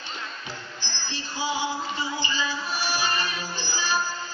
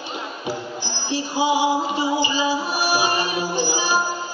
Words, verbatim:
พี่ขอจูบลา